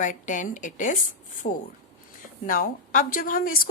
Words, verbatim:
by ten it is four. Now अब जब हम इसको